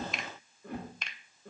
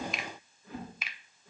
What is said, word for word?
(no speech)